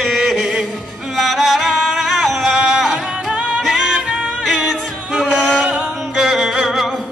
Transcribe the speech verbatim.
La la la la la. If it's love, girl.